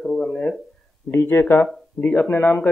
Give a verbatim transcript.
through हमने DJ का D अपने नाम का